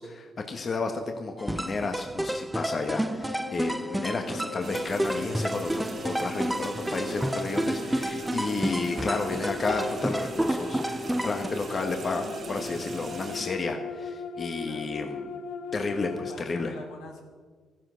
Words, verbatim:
Aquí se da bastante como con mineras, no sé si pasa allá, eh, mineras que tal vez canadienses o de otras regiones, otros países, otras regiones, y claro, vienen acá a explotar los recursos, la gente local le paga, por así decirlo, una miseria, y terrible, pues terrible.